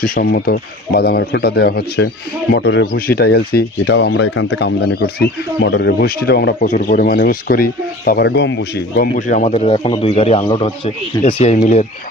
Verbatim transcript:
সম্মত বাদামের খোটা দেওয়া হচ্ছে। মটরের ভুসিটা এলসি, এটাও আমরা এখান থেকে আমদানি করছি। মটরের ভুসিটাও আমরা প্রচুর পরিমাণে ইউজ করি। তারপরে গম ভুসি, গম ভুসি আমাদের এখনও দুই গাড়ি আনলোড হচ্ছে এসিআই মিলের।